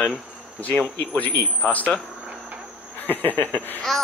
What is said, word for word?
你今天 eat what'd you eat? Pasta?